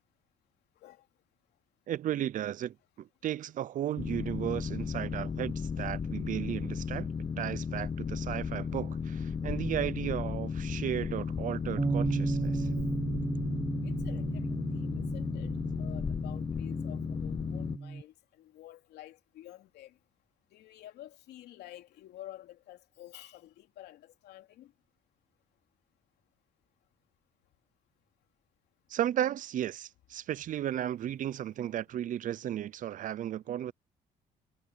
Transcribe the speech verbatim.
It really does. It takes a whole universe inside our heads that we barely understand. It ties back to the sci fi book and the idea of shared or altered consciousness. It's a recurring theme, isn't it? Uh, the boundaries of our own minds and what lies beyond them. Do you ever feel like you are on the cusp of some deeper understanding? Sometimes, yes, especially when I'm reading something that really resonates or having a conversation